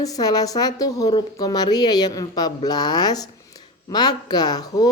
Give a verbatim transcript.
salah satu huruf Komariah yang empat belas, maka huruf